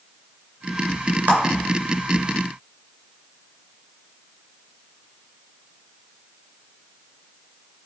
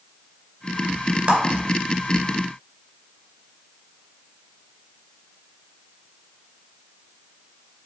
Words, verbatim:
(no speech)